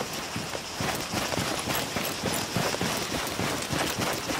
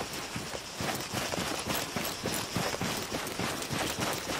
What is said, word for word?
(no speech)